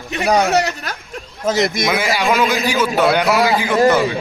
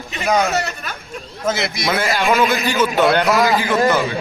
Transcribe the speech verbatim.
মানে এখন ওকে কি করতে হবে এখন ওকে কি করতে হবে